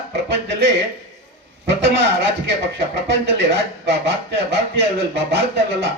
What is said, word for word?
ಪ್ರಪಂಚದಲ್ಲಿ ಪ್ರಥಮ ರಾಜಕೀಯ ಪಕ್ಷ, ಪ್ರಪಂಚದಲ್ಲಿ ರಾಜ ಭಾರತೀಯ ಭಾರತೀಯ ಭಾರತದಲ್ಲ